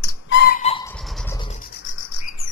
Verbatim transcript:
(no speech)